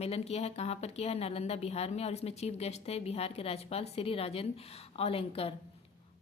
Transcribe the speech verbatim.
सम्मेलन किया है। कहाँ पर किया है? नालंदा बिहार में, और इसमें चीफ गेस्ट थे बिहार के राज्यपाल श्री राजेंद्र औलेकर।